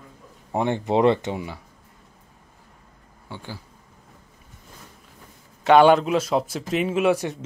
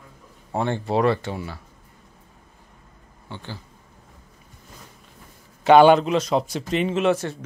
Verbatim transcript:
অনেক বড় একটা ওড়না। ওকে, কালারগুলো সবচেয়ে প্রিন্টগুলো আছে